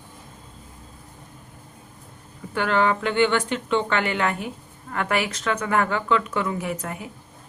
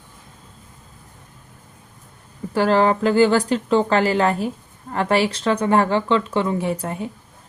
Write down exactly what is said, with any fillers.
तर आपलं व्यवस्थित टोक आलेलं आहे. आता एक्स्ट्राचा धागा कट करून घ्यायचा आहे.